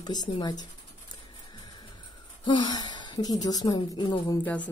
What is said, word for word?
поснимать видео с моим новым вязаным.